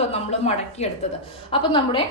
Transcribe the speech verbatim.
നമ്മൾ മടക്കിയെടുത്തത്. അപ്പം നമ്മുടെ